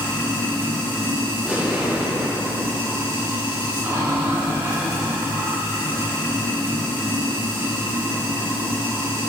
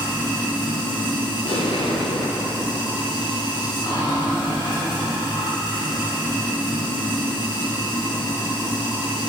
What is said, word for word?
(no speech)